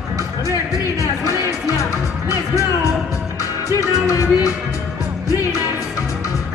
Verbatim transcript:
Trinas, Valencia, let's go! You know we beat Trinas.